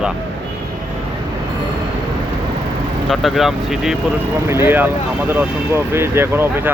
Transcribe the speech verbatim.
Chittagong city পৌরসভা মিলিয়ে আমাদের অসংখ্য অফিস, যে কোনো অফিসে